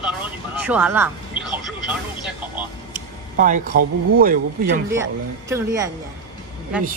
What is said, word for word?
打扰你们了。吃完了。你考试有啥时候再考啊？爸也考不过呀，我不想考了。正练呢。